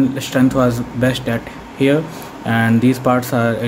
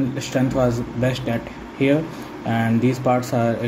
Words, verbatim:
strength was best at here, and these parts are